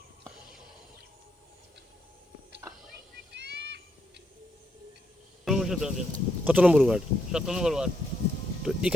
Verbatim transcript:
কত নম্বর ওয়ার্ড? সতেরো নম্বর ওয়ার্ড। তো